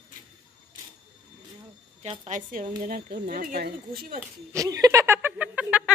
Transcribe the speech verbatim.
যা পাইছি রমজান আর কেউ না পায়। খুশি পাচ্ছি।